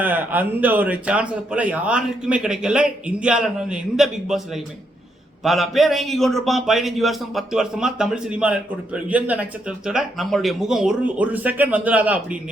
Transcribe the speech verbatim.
அந்த ஒரு சான்ஸஸ் போல் யாருக்குமே கிடைக்கல. இந்தியாவில் நடந்த எந்த பிக் பாஸ்லையுமே பல பேர் இறங்கி கொண்டிருப்பான். பதினஞ்சு வருஷம் பத்து வருஷமா தமிழ் சினிமாவில் இருக்கிற உயர்ந்த நட்சத்திரத்தோட நம்மளுடைய முகம் ஒரு ஒரு செகண்ட் வந்துடாதா அப்படின்னு